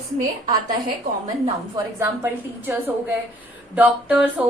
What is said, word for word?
इसमें आता है common noun. For example teachers हो गए, डॉक्टर्स हो